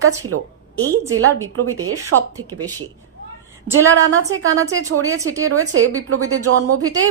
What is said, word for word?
ছিল এই জেলার বিপ্লবীদের সব থেকে বেশি। জেলার আনাচে কানাচে ছড়িয়ে ছিটিয়ে রয়েছে বিপ্লবীদের জন্মভিটে।